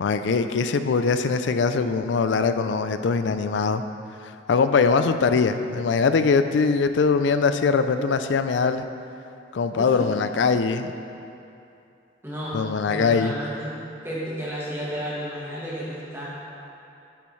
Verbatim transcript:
Ay, ¿qué, qué se podría hacer en ese caso que uno hablara con los objetos inanimados? Ah, compa, yo me asustaría. Imagínate que yo estoy, yo esté durmiendo así, de repente una silla me hable. Compa, duermo en la calle. No, Duermo en la calle. literalmente, que, que la silla te hable, imagínate que tú estás